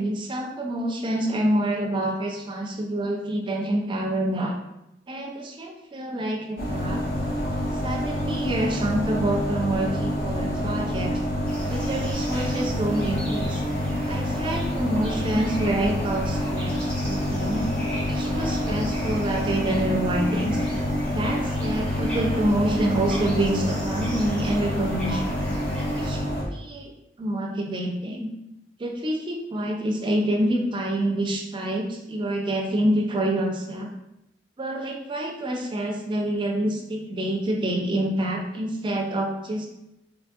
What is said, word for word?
Self-promotions are more about responsibility than empowerment, and this can feel like a trap. Suddenly, you're accountable for more people and projects, but the resources don't exist. I've tried promotions where I felt stretched thin, which was stressful rather than rewarding. That said, a good promotion also brings autonomy and recognition, which can be motivating. The tricky part is identifying which types you're getting before you accept. Well, I try to assess the realistic day to day impact instead of just